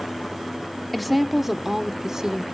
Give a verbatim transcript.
Examples of all the preceding